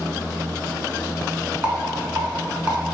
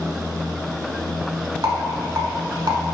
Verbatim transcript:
(no speech)